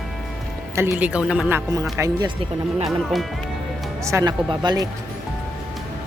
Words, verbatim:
Naliligaw naman na ako mga ka-angels. Di ko naman alam kung saan ako babalik.